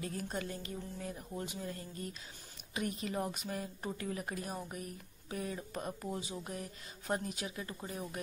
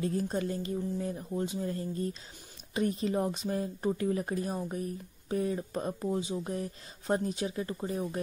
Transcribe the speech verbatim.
Digging कर लेंगी, उनमें होल्स में रहेंगी। ट्री की लॉग्स में टूटी हुई लकड़ियाँ हो गई, पेड़ पोल्स हो गए, फर्नीचर के टुकड़े हो गए।